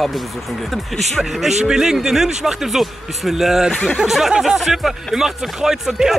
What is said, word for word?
Kabel besuchen gehen. Ich, ich belinge den hin, ich mach dem so, Bismillah, ich mach dem so Schiffer, ihr macht so Kreuz und Kern.